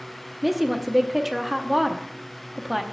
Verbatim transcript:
"Missy wants a big pitcher of hot water," replied